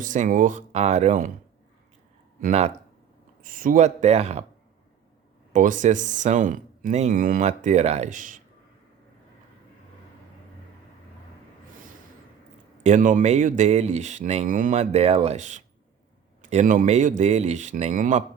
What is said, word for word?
o Senhor a Arão na sua terra, possessão nenhuma terás. E no meio deles nenhuma delas, e no meio deles nenhuma